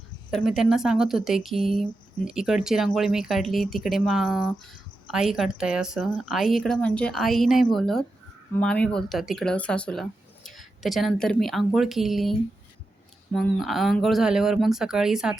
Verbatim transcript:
तर मी त्यांना सांगत होते की इकडची रांगोळी मी काढली, तिकडे मा आई काढताय असं. आई इकडं म्हणजे आई नाही बोलत, मामी बोलतात तिकडं सासूला. त्याच्यानंतर मी आंघोळ केली. मग आंघोळ झाल्यावर मग सकाळी सात